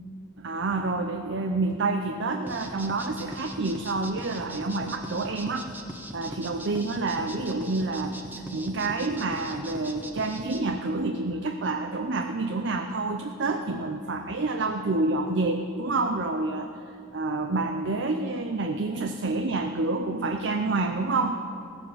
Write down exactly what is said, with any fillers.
À, rồi miền Tây thì Tết trong đó nó sẽ khác nhiều so với lại ở ngoài Bắc chỗ em á. À, thì đầu tiên đó là ví dụ như là những cái mà về trang trí nhà cửa thì chị nghĩ chắc là chỗ nào cũng như chỗ nào thôi. Trước Tết thì mình phải lau chùi dọn dẹp, đúng không? Rồi à, bàn ghế này kia sạch sẽ, nhà cửa cũng phải trang hoàng, đúng không?